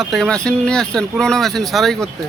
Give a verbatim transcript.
থেকে মেশিন নিয়ে আসছেন পুরোনো মেশিন সারাই করতে।